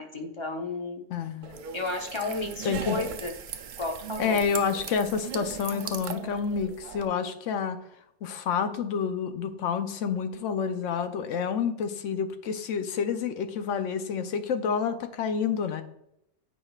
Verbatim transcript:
Então, É. eu acho que é um mix de Tem que... coisas, igual tu falou. É, eu acho que essa situação econômica é um mix. Eu acho que a, o fato do, do pound ser muito valorizado é um empecilho, porque se, se eles equivalessem, eu sei que o dólar está caindo, né?